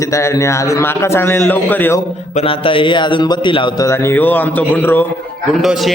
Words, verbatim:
तयारी नाही अजून माका सांगले लवकर येऊ पण आता हे अजून बत्ती लावतात आणि ह्यो आमचो गुंडरो गुंडो